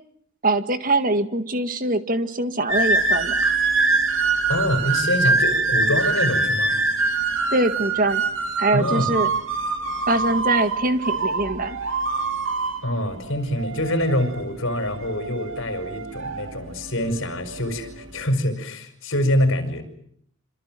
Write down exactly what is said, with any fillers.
呃，在看的一部剧是跟仙侠类有关的。哦，跟仙侠就古装的那种是吗？对，古装，还有就是哦发生在天庭里面的。哦，天庭里就是那种古装，然后又带有一种那种仙侠修仙，就是修仙的感觉。